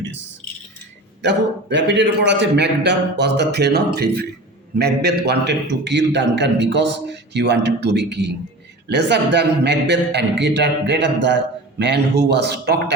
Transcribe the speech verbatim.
দেখো র্যাপিডের ওপর আছে Macduff was the friend of Phi Phi. Macbeth wanted to kill Duncan because he wanted to B king. Laser than Macbeth and greater greater the man who was talked